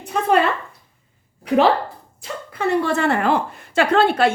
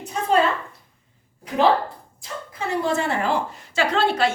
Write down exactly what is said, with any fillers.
사서야 그런 척 하는 거잖아요. 자, 그러니까